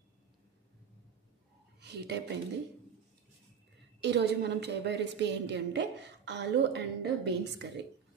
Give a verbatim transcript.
Heat అయిపోయింది. ఈరోజు మనం చేయబోయే రెసిపీ ఏంటి అంటే ఆలూ అండ్ బీన్స్ కర్రీ.